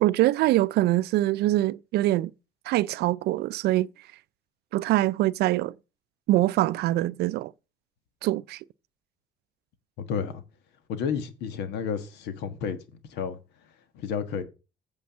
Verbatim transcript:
我觉得他有可能是就是有点太超过了，所以不太会再有模仿他的这种作品。哦，对啊，我觉得以以前那个时空背景比较比较可以